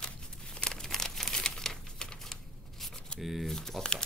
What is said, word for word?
えーっとあった